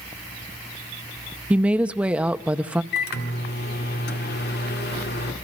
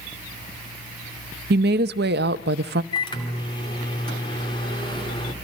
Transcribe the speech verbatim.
He made his way out by the front.